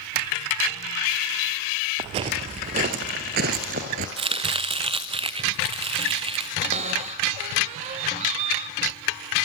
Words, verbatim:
(no speech)